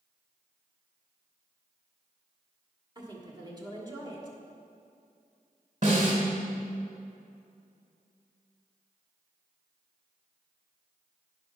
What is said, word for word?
I think the village will enjoy it.